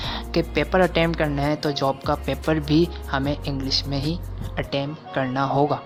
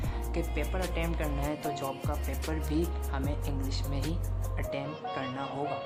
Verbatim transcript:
कि paper attempt करना है तो जॉब का पेपर भी हमें इंग्लिश में ही अटेम्प्ट करना होगा।